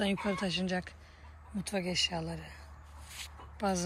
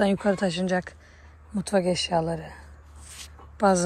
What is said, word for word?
kattan yukarı taşınacak mutfak eşyaları. Bazı